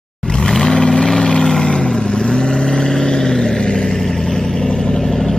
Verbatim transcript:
(no speech)